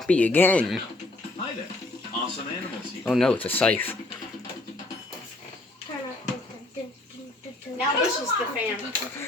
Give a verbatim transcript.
Happy again. Hi there. Awesome animals here. Oh no, it's a scythe. Now this is the fan.